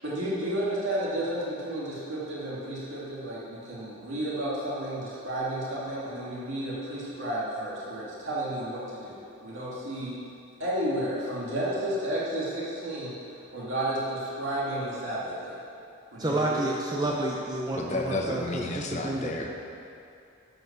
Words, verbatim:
But do you, do you understand the difference between descriptive and prescriptive? Like you can read about something, describing something, and then you read a prescribed verse where it's telling you what to do. We don't see anywhere from Genesis to Exodus sixteen where God is prescribing the Sabbath day. So lucky, so luckily you want, that doesn't mean it's not there.